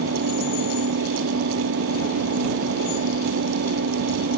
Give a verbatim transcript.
(no speech)